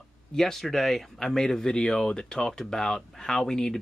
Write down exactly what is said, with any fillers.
yesterday I made a video that talked about how we need to